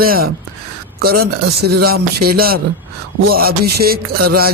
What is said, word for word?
करण श्रीराम शेलार व अभिषेक राज